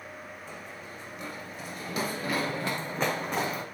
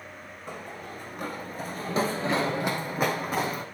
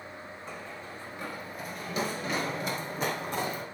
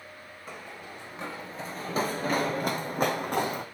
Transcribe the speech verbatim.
(no speech)